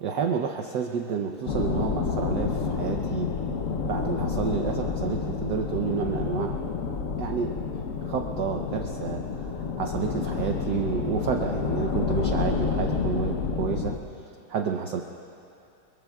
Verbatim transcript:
الحقيقة الموضوع حساس جدًا، وخصوصًا إن هو مأثّر عليَّ في حياتي بعد اللي حصل لي، للأسف حصلت لي تقدري تقولي نوع من أنواع يعني خبطة، كارثة حصلت لي في حياتي وفجأة، يعني أنا كنت ماشي عادي وحياتي كو كويسة لحد ما حصلت